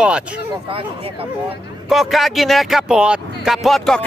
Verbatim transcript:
Capote. Cocá, Guiné, capote. Capote, cocá.